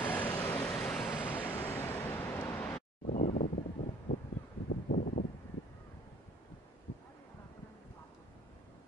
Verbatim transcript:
(no speech)